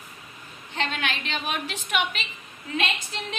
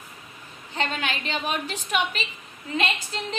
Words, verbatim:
have an idea about this topic. Next in the